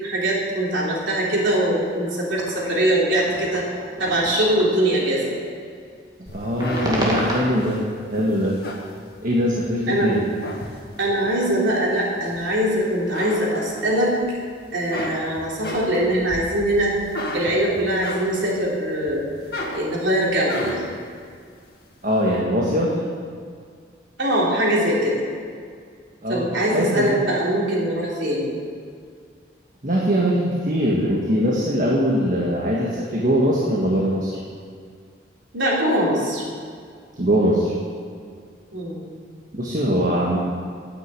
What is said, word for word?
حاجات كنت عملتها كده، وكنت سافرت سفرية ورجعت كده تبع الشغل وادوني اجازة. اه حلو ده، حلو ده. ايه ده، سافرت انا فين؟ انا عايزة بقى، لا انا عايزة كنت عايزة اسألك آه على سفر، لان احنا عايزين هنا العيلة كلها عايزين نسافر، آه، نغير جو. اه يعني مصيف. اه حاجة زي كده. اه فعايزة طب اسألك بقى ممكن نروح فين؟ لا، في اماكن كتير. انت بس الاول آه، عايزه تسافري جوه مصر ولا بره مصر؟ لا جوه مصر. جوه مصر. مم. بصي، هو